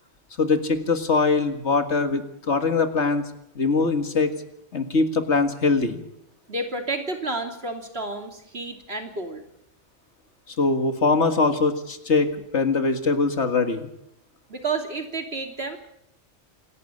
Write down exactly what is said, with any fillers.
So they check the soil, water with watering the plants, remove insects, and keep the plants healthy. They protect the plants from storms, heat, and cold. So farmers also check when the vegetables are ready. Because if they take them,